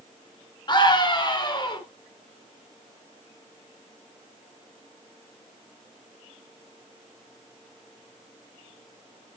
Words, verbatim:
(no speech)